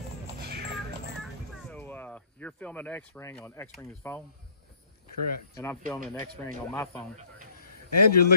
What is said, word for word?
So uh, you're filming X-Ring on X-Ring's phone? Correct. And I'm filming X-Ring on my phone. And you're looking